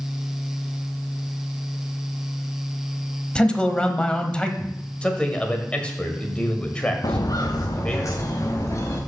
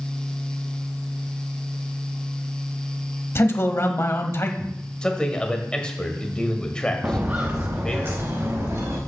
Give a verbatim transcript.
Tentacle around my arm tighten. Something of an expert in dealing with traps. Maybe.